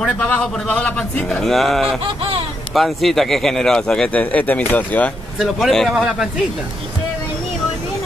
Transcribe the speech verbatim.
Pone para abajo, pone abajo la pancita. No. Pancita, qué generoso, que este, este es mi socio, ¿eh? Se lo pone eh. por abajo la pancita.